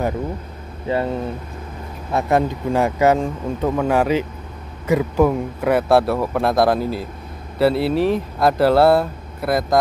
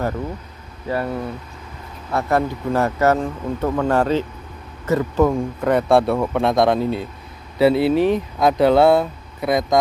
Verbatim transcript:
baru yang akan digunakan untuk menarik gerbong kereta Dohok Penataran ini. Dan ini adalah kereta